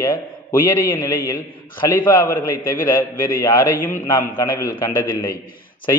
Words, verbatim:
உயரிய நிலையில் ஹலிஃபா அவர்களை தவிர வேறு யாரையும் நாம் கனவில் கண்டதில்லை.